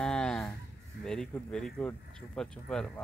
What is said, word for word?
very good very good super super